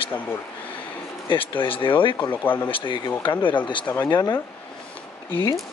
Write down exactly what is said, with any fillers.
Estambul. Esto es de hoy, con lo cual no me estoy equivocando, era el de esta mañana. Y